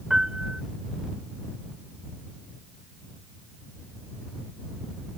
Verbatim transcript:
(no speech)